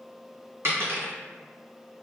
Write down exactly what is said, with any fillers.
(no speech)